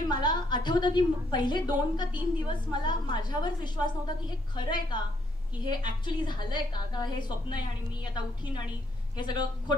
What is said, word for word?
मला आठवतं की पहिले दोन का तीन दिवस मला माझ्यावर विश्वास नव्हता की हे खरं आहे का, की हे ऍक्च्युअली झालंय का, का हे स्वप्न आहे आणि मी आता उठीन आणि हे सगळं खोटं